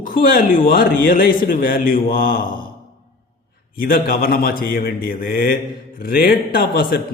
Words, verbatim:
Book வேல்யூவா realised வேல்யூவா? இதை கவனமாக செய்ய வேண்டியது. Rate of asset